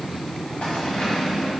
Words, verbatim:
(no speech)